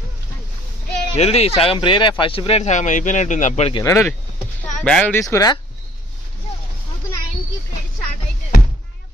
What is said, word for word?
జల్దీ సగం prayer first prayer సగం అయిపోయినట్టుంది అప్పటికే. నడు బ్యాగులు తీసుకురా.